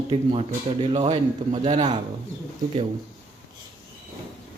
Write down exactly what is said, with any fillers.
ઠીક મોટો તો ડેલો હોય ને તો મજા ના આવે. શું કેવું?